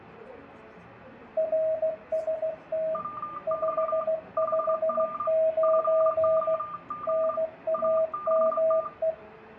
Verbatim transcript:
(no speech)